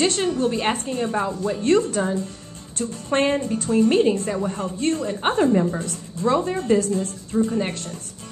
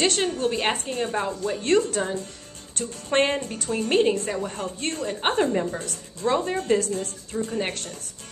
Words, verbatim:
In addition, we'll be asking about what you've done to plan between meetings that will help you and other members grow their business through connections.